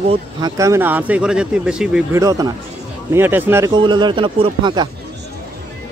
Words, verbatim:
बहुत फाँका में आसे करे जी बेसी भिड़ होता ना नहीं स्टेशनरी को बोले पूरा फाँका।